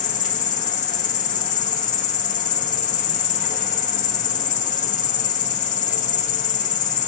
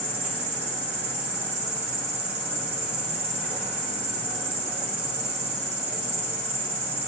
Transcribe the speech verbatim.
(no speech)